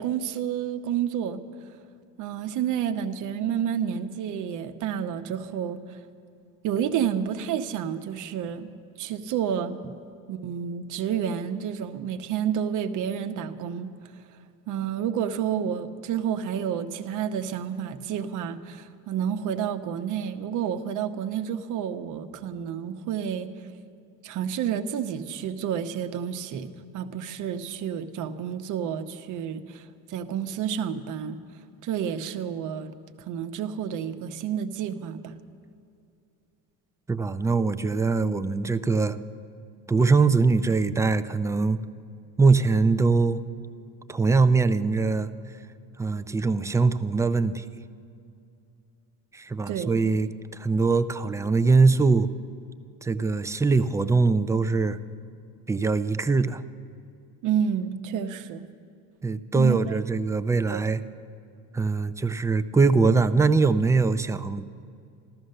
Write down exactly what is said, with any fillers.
公司工作，嗯，现在也感觉慢慢年纪也大了之后，有一点不太想就是去做，嗯，职员这种每天都为别人打工。嗯，如果说我之后还有其他的想法计划，呃能回到国内，如果我回到国内之后，我可能会尝试着自己去做一些东西，而不是去找工作，去在公司上班。这也是我可能之后的一个新的计划吧。是吧？那我觉得我们这个独生子女这一代，可能目前都同样面临着呃几种相同的问题，是吧？所对，以很多考量的因素，这个心理活动都是比较一致的，嗯，确实，呃，都有着这个未来，嗯、就是归国的。那你有没有想